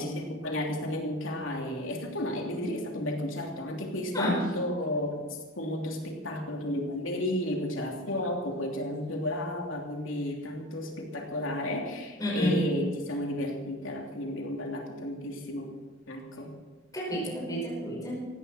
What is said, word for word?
Siete accompagnati sia di amica e è stato una e devo dire che è stato un bel concerto, anche questo Ah, molto s con molto spettacolo, con dei ballerini, poi c'era fuoco, poi c'era gente che volava, quindi tanto spettacolare mm-mm. e ci siamo divertite alla fine, abbiamo ballato tantissimo. Ecco. Capito, capito, capito.